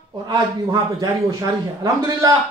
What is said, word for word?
और आज भी वहाँ पर जारी व शारी है। अल्हम्दुलिल्लाह।